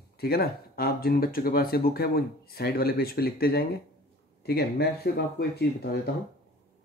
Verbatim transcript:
ठीक है ना। आप जिन बच्चों के पास ये बुक है वो साइड वाले पेज पे लिखते जाएंगे, ठीक है। मैं सिर्फ आपको एक चीज़ बता देता हूँ,